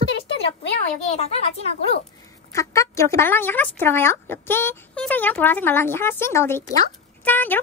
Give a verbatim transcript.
소개를 시켜드렸고요. 여기에다가 마지막으로 각각 이렇게 말랑이 하나씩 들어가요. 이렇게 흰색이랑 보라색 말랑이 하나씩 넣어드릴게요. 짠! 이렇게